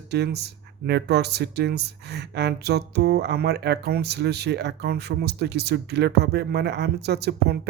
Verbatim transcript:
Settings, network settings and যত আমার account ছিল সেই অ্যাকাউন্ট সমস্ত কিছু ডিলিট হবে। মানে আমি চাচ্ছি ফোনটা